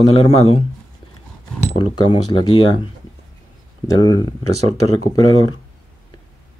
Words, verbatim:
Con el armado colocamos la guía del resorte recuperador